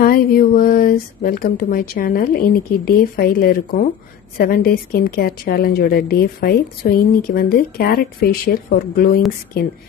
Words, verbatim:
Hi viewers, welcome to my channel. இன்னைக்கு day five ல இருக்கோம். seven day skin care challenge ஓட day five. So இன்னைக்கு வந்து carrot facial for glowing skin.